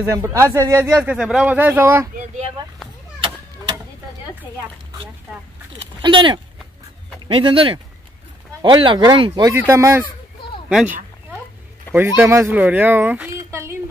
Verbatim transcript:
Hace diez días que sembramos eso, ¿va? diez días, va. Bendito Dios que ya, ya está. Antonio. Vente, Antonio. Hola, gran. Hoy sí está más. Nanchi. Hoy sí está más floreado, ¿va? Sí, está lindo.